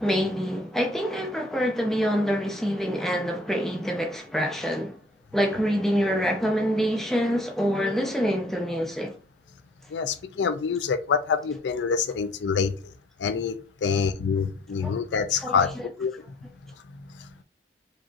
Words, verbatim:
Maybe. I think I prefer to be on the receiving end of creative expression, like reading your recommendations or listening to music. Yeah, speaking of music, what have you been listening to lately? Anything new that's caught you?